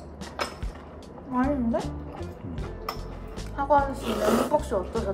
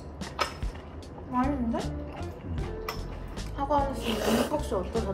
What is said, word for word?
맛있는데? 사과는 씨는 혹시 어떠셨죠?